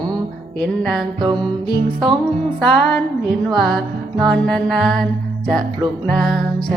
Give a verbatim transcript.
เห็นนางตมยิ่งสงสารเห็นว่านอนนานๆจะปลุกนาง